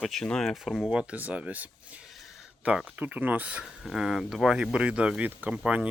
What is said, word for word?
починає формувати зав'язь. Так, тут у нас два гібрида від компанії